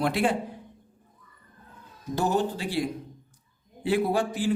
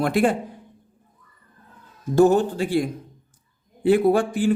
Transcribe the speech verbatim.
ठीक है, दो हो तो देखिए एक होगा तीन